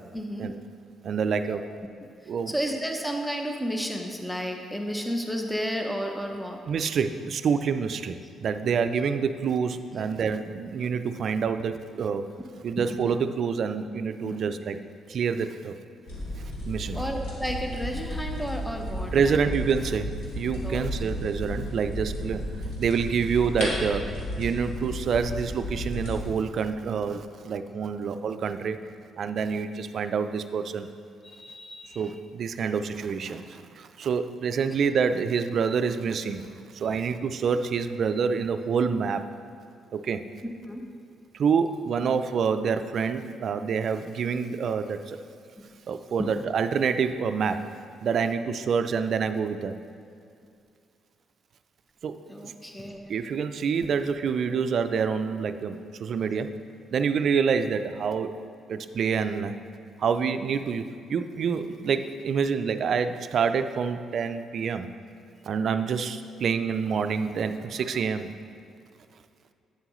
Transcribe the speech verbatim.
and, Mm-hmm. and the like a So well, is there some kind of missions, like emissions was there or or what? mystery. It's totally mystery that they are giving the clues, and then you need to find out the uh, you just follow the clues, and you need to just like clear that uh, mission. Or like a treasure hunt or or what? Treasure hunt, you can say, you can say Okay. treasure hunt, like just l- they will give you that uh, you need to search this location in the whole country, uh, like whole, whole country, and then you just find out this person. So these kind of situations. So recently that his brother is missing, so I need to search his brother in the whole map. Okay, through one of uh, their friend, uh, they have giving uh, that uh, for that alternative uh, map that I need to search, and then I go with that. So Okay. if you can see that a few videos are there on like um, social media, then you can realize that how it's play, and how we need to you you like imagine like I started from ten p m and I'm just playing in morning ten six a m.